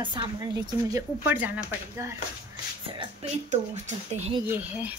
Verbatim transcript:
सामान लेके मुझे ऊपर जाना पड़ेगा सड़क पे, तो चलते हैं। ये है